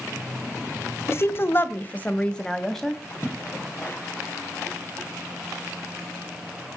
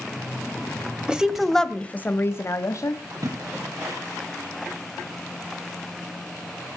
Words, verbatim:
You seem to love me for some reason, Alyosha.